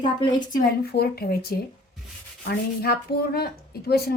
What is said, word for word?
आपल्याला एक्सची value four ठेवायची आहे आणि ह्या पूर्ण इक्वेशन